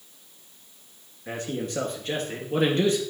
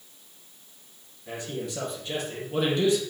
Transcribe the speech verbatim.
as he himself suggested, would induce